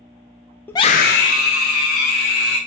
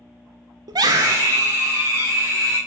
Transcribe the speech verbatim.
(no speech)